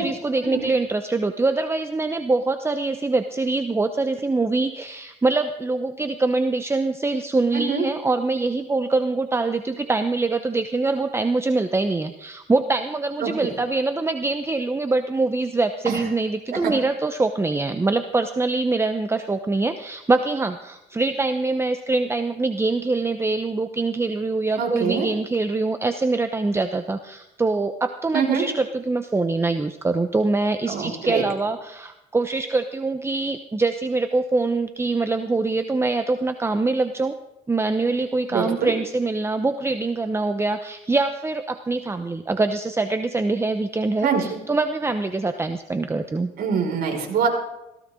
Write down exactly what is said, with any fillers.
Series को देखने के लिए इंटरेस्टेड होती हूँ। अदरवाइज मैंने बहुत सारी ऐसी वेब सीरीज, बहुत सारी ऐसी मूवी मतलब लोगों के रिकमेंडेशन से सुन हुँ, ली हुँ। है, और मैं यही बोलकर उनको टाल देती हूँ कि टाइम मिलेगा तो देख लेंगे, और वो टाइम मुझे मिलता ही नहीं है। वो टाइम अगर मुझे ओके। मिलता भी है ना, तो मैं गेम खेल लूंगी, बट मूवीज वेब सीरीज नहीं देखती। तो मेरा तो शौक नहीं है, मतलब पर्सनली मेरा इनका शौक नहीं है। बाकी हाँ, फ्री टाइम में मैं स्क्रीन टाइम अपनी गेम खेलने पे लूडो किंग खेल रही हूँ या कोई भी ओके। गेम खेल रही हूँ, ऐसे मेरा टाइम जाता था। तो अब तो मैं हुँ, कोशिश हुँ। करती हूँ कि मैं फ़ोन ही ना यूज़ करूँ। तो मैं इस ओह चीज़ के ग्रेट! अलावा कोशिश करती हूँ कि जैसे ही मेरे को फ़ोन की मतलब हो रही है, तो मैं या तो अपना काम में लग जाऊँ, मैन्युअली कोई काम, बिल्कुल। फ्रेंड से मिलना, बुक रीडिंग करना हो गया, या फिर अपनी फैमिली, अगर जैसे सैटरडे, संडे है, वीकेंड है, हाँ जी। तो मैं अपनी फैमिली के साथ टाइम स्पेंड करती हूँ। उम, नाइस बहुत